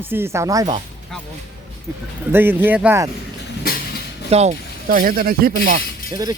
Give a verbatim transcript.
ซีสาวน้อยบอกครับผมได้ยินเทศว่าเจ้าเจ้าเห็นแต่ในคลิปเป็นบอกเห็นแต่ใน